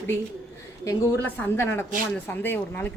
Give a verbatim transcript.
இப்படி எங்கள் ஊரில் சந்தை நடக்கும். அந்த சந்தையை ஒரு நாளைக்கு